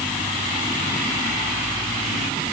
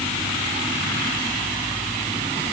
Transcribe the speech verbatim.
(no speech)